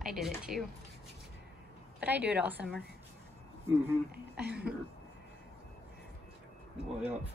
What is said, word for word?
I did it too. But I do it all summer. Mm-hmm. Well, yeah.